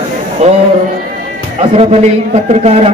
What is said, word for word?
और अशरफ अली पत्रकार